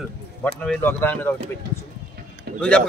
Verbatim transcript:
బొట్టన వేలు ఒకదాని మీద ఒకటి పెట్టుకోవచ్చు.